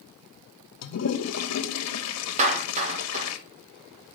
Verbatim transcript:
(no speech)